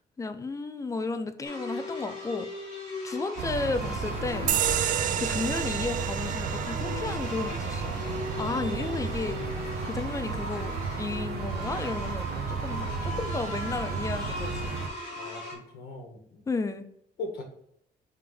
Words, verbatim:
그냥 음 뭐 이런 느낌이구나 했던 것 같고 두 번째 봤을 때 그 장면이 이어가면서 약간 통쾌한 그런 게 있었어. 아 이래서 이게 그 장면이 그거인 건가? 이러면서 약간 조금 조금 더 맥락을 이해하게 됐어요. 아 그렇구나. 네. 꼭 다